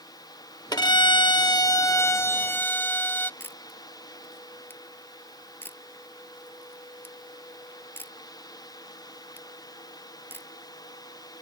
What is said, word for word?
(no speech)